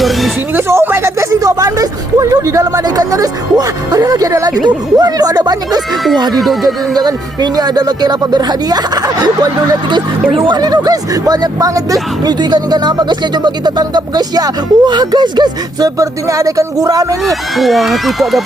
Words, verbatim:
Di sini guys, oh my god guys, itu apaan guys? Waduh, di dalam ada ikannya guys. Wah, ada lagi, ada lagi tuh. Waduh, ada banyak guys. Waduh, jangan-jangan ini adalah kelapa berhadiah. Waduh, lihat guys. Waduh, waduh guys, banyak banget guys. Itu ikan-ikan apa guys? Ya coba kita tangkap guys ya. Wah guys, guys, sepertinya ada ikan gurame nih. Wah, kita dapat